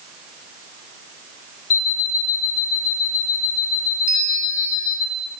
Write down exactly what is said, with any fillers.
(no speech)